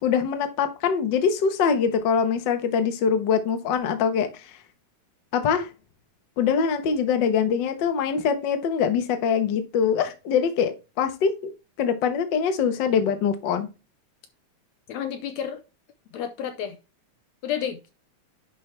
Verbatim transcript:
udah menetapkan jadi susah gitu kalau misal kita disuruh buat move on atau kayak apa, udahlah nanti juga ada gantinya tuh mindset-nya itu nggak bisa kayak gitu. Jadi kayak pasti ke depan itu kayaknya susah deh buat move on. Jangan dipikir berat-berat ya. Udah deh,